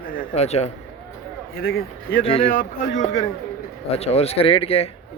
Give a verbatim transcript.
अच्छा ये देखें, ये दाने आप कल यूज़ करें। अच्छा, और इसका रेट क्या है?